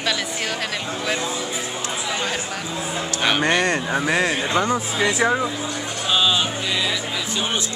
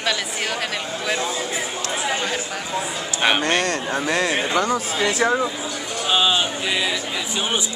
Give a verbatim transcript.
fortalecidos en el cuerpo, somos hermanos. Amén, amén. Hermanos, ¿quieren decir algo? Uh, que, que